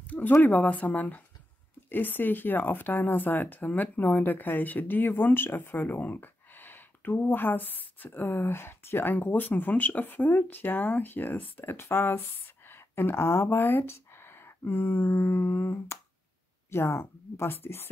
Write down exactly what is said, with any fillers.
So, lieber Wassermann, ich sehe hier auf deiner Seite mit neun der Kelche die Wunscherfüllung. Du hast äh, dir einen großen Wunsch erfüllt, ja, hier ist etwas in Arbeit, mh, ja, was dich